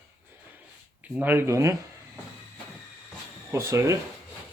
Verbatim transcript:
낡은 옷을